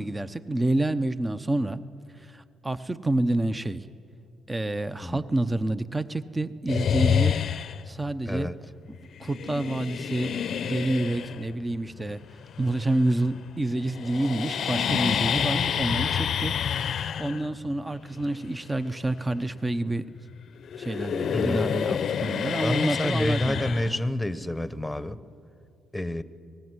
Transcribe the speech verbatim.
gidersek Leyla Mecnun'dan sonra absürt komedi denen şey e, halk nazarında dikkat çekti. İzleyici sadece evet. Kurtlar Vadisi, Deli Yürek, ne bileyim işte Muhteşem Yüzyıl izleyicisi değilmiş. Başka bir izleyici var. Onları çekti. Ondan sonra arkasından işte İşler Güçler, Kardeş Payı gibi şeyler. Ben mesela Leyla ile Mecnun'u da izlemedim abi. Ee,